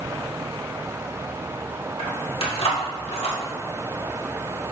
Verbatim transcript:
(no speech)